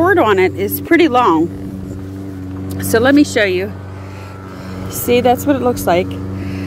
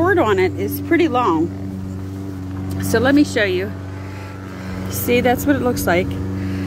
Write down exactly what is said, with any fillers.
cord on it is pretty long. So let me show you. See, that's what it looks like.